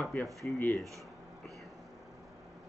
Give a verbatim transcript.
Might be a few years.